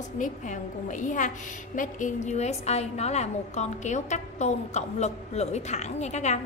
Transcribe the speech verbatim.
Snip hàng của Mỹ ha, made in u ét a. Nó là một con kéo cắt tôn cộng lực lưỡi thẳng nha các anh.